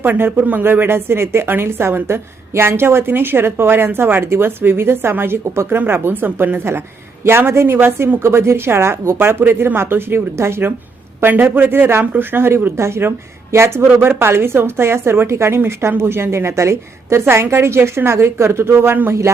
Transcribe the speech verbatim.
पंढरपूर मंगळवेढ्याचे नेते अनिल सावंत यांच्या वतीने शरद पवार यांचा वाढदिवस विविध सामाजिक उपक्रम राबवून संपन्न झाला। यामध्ये निवासी मुकबधीर शाळा, गोपाळपूर येथील मातोश्री वृद्धाश्रम, पंढरपूर येथील रामकृष्ण हरी वृद्धाश्रम, याचबरोबर पालवी संस्था या सर्व ठिकाणी मिष्टान भोजन देण्यात आले। तर सायंकाळी ज्येष्ठ नागरिक, कर्तृत्ववान महिला